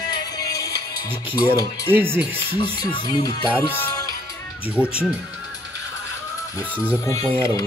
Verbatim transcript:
de que eram exercícios militares de rotina. Vocês acompanharam